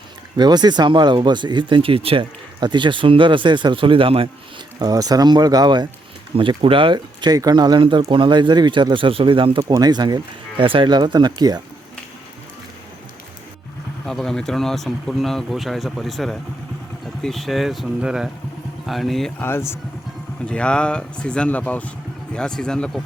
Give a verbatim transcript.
व्यवस्थित सांभाळावं बस ही त्यांची इच्छा आहे. अतिशय सुंदर असे सरसोली धाम आहे. सरंबळ गाव आहे, म्हणजे कुडाळच्या इकडनं आल्यानंतर कोणालाही जरी विचारलं सरसोली धाम तर कोणीही सांगेल. या साईडला आलं तर नक्की या. हा बघा मित्रांनो, हा संपूर्ण गोशाळेचा परिसर आहे. अतिशय सुंदर आहे. आणि आज म्हणजे ह्या सीझनला पाऊस ह्या सीझनला